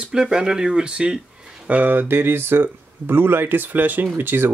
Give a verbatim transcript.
display panel you will see uh, there is uh, blue light is flashing, which is